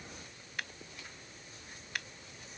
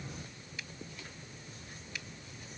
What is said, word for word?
(no speech)